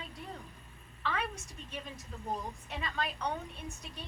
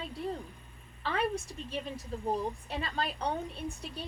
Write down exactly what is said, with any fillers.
my doom. I was to be given to the wolves, and at my own instigation.